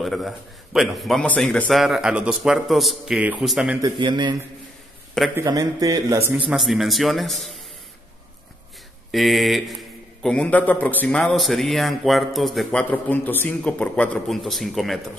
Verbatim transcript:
¿verdad? Bueno, vamos a ingresar a los dos cuartos que justamente tienen prácticamente las mismas dimensiones. Eh, con un dato aproximado serían cuartos de cuatro punto cinco por cuatro punto cinco metros.